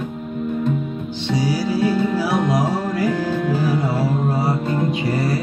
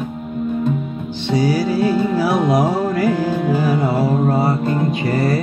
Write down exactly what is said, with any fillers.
sitting alone in an old rocking chair.